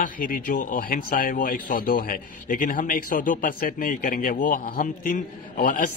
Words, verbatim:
आखिरी जो हिस्सा है वो एक सौ दो है, लेकिन हम एक सौ दो पर सेट नहीं करेंगे, वो हम तीन और